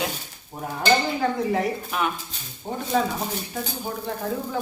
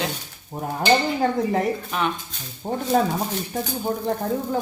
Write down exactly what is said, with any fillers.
ஒரு அளவுங்கிறது இல்லை. போட்டுக்கலாம், நமக்கு இஷ்டத்துக்கு போட்டுக்கலாம். கருவேப்பிலை